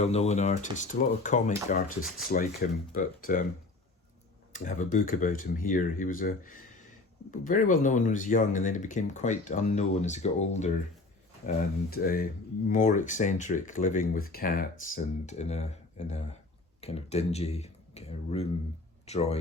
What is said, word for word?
well-known artist, a lot of comic artists like him, but um, I have a book about him here. He was a very well known when he was young, and then he became quite unknown as he got older, and uh, more eccentric, living with cats and in a in a kind of dingy kind of room drawing